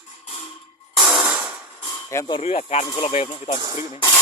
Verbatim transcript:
แถมตอนเรืออาการมันคนละแบบนะพี่ตอนซื้อนี่